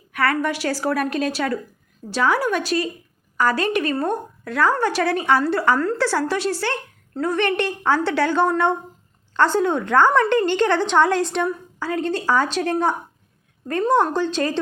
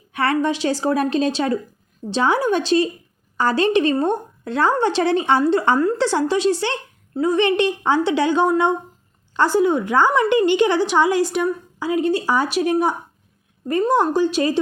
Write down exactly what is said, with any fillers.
Hand wash చేసుకోవడానికి లేచాడు. జాను వచ్చి, అదేంటి విమ్ము, రామ్ వచ్చాడని అందరూ అంత సంతోషిస్తే నువ్వేంటి అంత డల్గా ఉన్నావు? అసలు రామ్ అంటే నీకే కదా చాలా ఇష్టం అని అడిగింది ఆశ్చర్యంగా. విమ్ము అంకుల్ చేతు